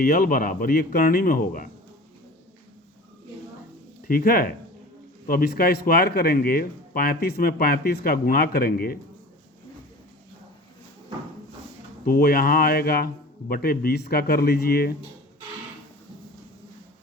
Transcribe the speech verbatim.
यल बराबर, ये करनी में होगा, ठीक है। तो अब इसका स्क्वायर करेंगे, पैंतीस में पैंतीस का गुणा करेंगे तो वो यहाँ आएगा, बटे बीस का कर लीजिए,